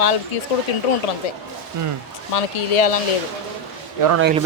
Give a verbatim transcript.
వాళ్ళు తీసుకొని తింటూ ఉంటారు అంతే, మనకి ఇదేయాలని లేదు. ఎవరైనా